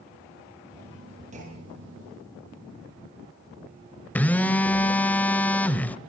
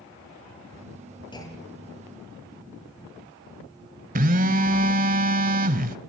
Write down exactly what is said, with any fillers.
(no speech)